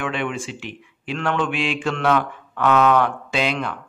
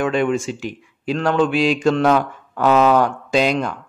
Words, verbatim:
Biodiversity. ഇന്ന് നമ്മൾ ഉപയോഗിക്കുന്ന തേങ്ങ